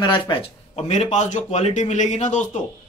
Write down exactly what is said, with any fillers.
Miraj patch, और मेरे पास जो क्वालिटी मिलेगी ना दोस्तों,